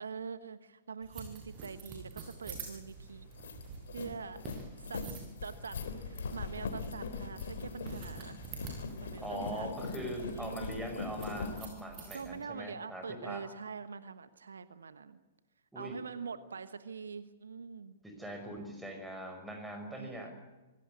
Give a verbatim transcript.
เออเราเป็นคนจิตใจดีแล้วก็จะเปิดมูลนิธิเพื่อสัตว์จรจัดหมาแมวจรจัดนะคะเพื่อแก้ปัญหาอ๋อก็คือเอามาเลี้ยงหรือเอามาทำหมันอะไรกันใช่ไหมสาธิตพัฒน์ใช่มาทำหมันใช่ประมาณนั้นเอาให้มันหมดไปสักทีจิตใจบุญจิตใจงามนางงามต้นเนี่ย